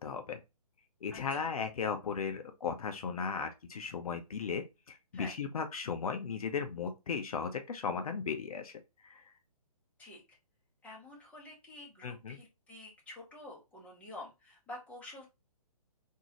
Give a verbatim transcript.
রাখতে হবে। এছাড়া আচ্ছা। একে অপরের কথা শোনা আর কিছু সময় দিলে হ্যাঁ, বেশিরভাগ সময় নিজেদের মধ্যেই সহজে একটা সমাধান বেরিয়ে আসে। ঠিক। এমন হলে কি হুম, গ্রুপ হুম। ভিত্তিক ছোট কোনো নিয়ম বা কৌশল